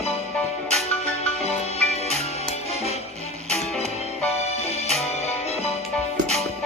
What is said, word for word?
(no speech)